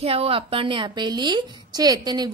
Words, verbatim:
વ્યાખ્યાઓ આપણને આપેલી છે તેને